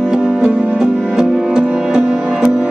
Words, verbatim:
(no speech)